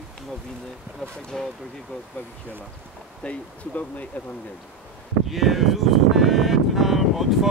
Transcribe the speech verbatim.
nowiny naszego drogiego Zbawiciela, tej cudownej Ewangelii. Jezus, nam otworzył.